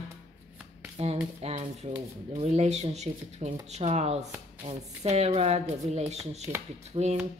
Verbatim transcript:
and Andrew, the relationship between Charles and Sarah, the relationship between